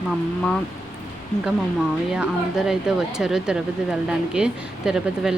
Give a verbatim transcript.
మా అమ్మ ఇంకా మా మావయ్య అందరూ అయితే వచ్చారు తిరుపతి వెళ్ళడానికి. తిరుపతి వెళ్ళ